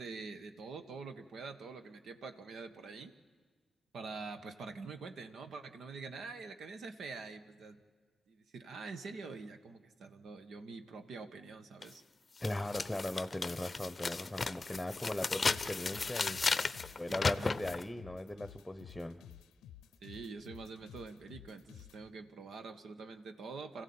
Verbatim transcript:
de, de todo, todo lo que pueda, todo lo que me quepa, comida de por ahí, para, pues para que no me cuenten, ¿no? Para que no me digan, ay, la comida es fea, y, pues, da- y decir, ah, ¿en serio? Y ya como que está dando yo mi propia opinión, ¿sabes? Claro, claro, no, tenés razón, tenés razón, como que nada como la propia experiencia y poder hablar desde ahí, no desde la suposición. Sí, yo soy más del método empírico, entonces tengo que probar absolutamente todo para